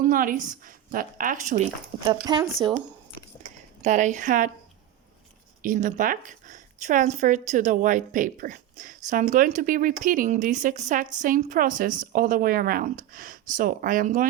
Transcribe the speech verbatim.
Notice that actually the pencil that I had in the back transferred to the white paper. So I'm going to be repeating this exact same process all the way around. So I am going